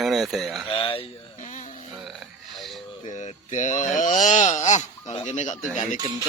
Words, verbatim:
Mana saya? Ayo. Tuh, tuh. Ah, kalau gini kok tinggal kentut.